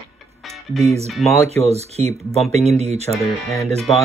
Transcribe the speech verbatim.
these molecules keep bumping into each other, and his boss